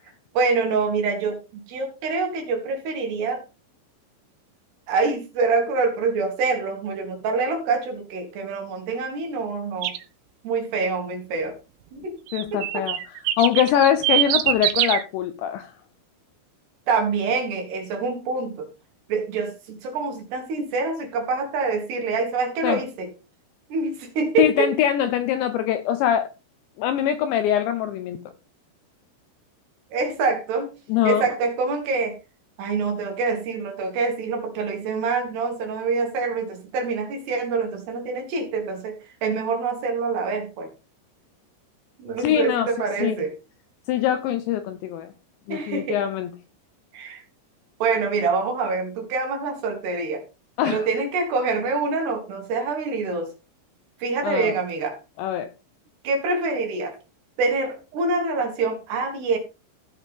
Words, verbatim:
Bueno, no, mira, yo, yo creo que yo preferiría, ay, será cruel, pero yo hacerlo, como yo montarle los cachos, porque que me los monten a mí, no, no, muy feo, muy feo. Sí, está feo. Aunque sabes que yo no podría con la culpa. También, e- eso es un punto. Pe- Yo, si- soy como si tan sincera, soy capaz hasta de decirle, ay, ¿sabes qué Sí, lo hice? sí, te Sí. entiendo, te entiendo, porque, o sea, a mí me comería el remordimiento. Exacto, No, exacto, es como que, ay, no, tengo que decirlo, tengo que decirlo porque lo hice mal, no, eso no debía hacerlo, entonces terminas diciéndolo, entonces no tiene chiste, entonces es mejor no hacerlo a la vez, pues. No sí, sé si no, te sí, sí. parece. Sí, yo coincido contigo, eh. Definitivamente. Bueno, mira, vamos a ver, tú que amas la soltería, pero tienes que escogerme una, no, no seas habilidoso. Fíjate bien, Ah, amiga, a ver. ¿qué preferirías? ¿Tener una relación abierta